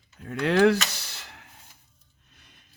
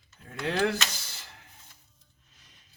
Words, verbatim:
There it is.